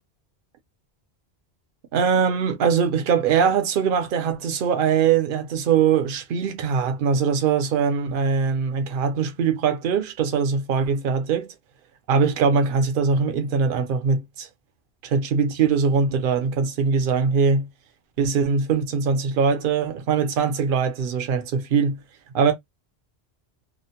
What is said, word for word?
Ähm, also ich glaube, er hat so gemacht, er hatte so ein, er hatte so Spielkarten, also das war so ein, ein, ein Kartenspiel praktisch, das war so vorgefertigt. Aber ich glaube, man kann sich das auch im Internet einfach mit ChatGPT oder so runterladen. Kannst irgendwie sagen, hey, wir sind fünfzehn, zwanzig Leute. Ich meine, mit zwanzig Leuten ist es wahrscheinlich zu viel. Aber